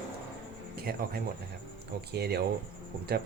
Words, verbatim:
แคะออกให้หมดนะครับโอเคเดี๋ยวผมจะ